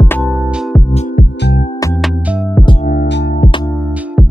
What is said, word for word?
(no speech)